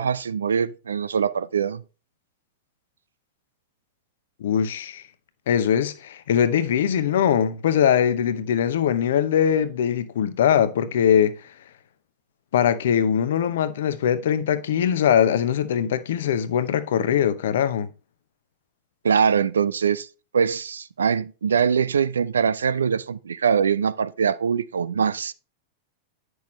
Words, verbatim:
baja sin morir en una sola partida. Ush, eso es, eso es difícil, ¿no? Pues o sea, de- de- de- tienen su buen nivel de, de dificultad, porque para que uno no lo maten después de treinta kills, o sea, haciéndose treinta kills es buen recorrido, carajo. Claro, entonces, pues ay, ya el hecho de intentar hacerlo ya es complicado y en una partida pública aún más.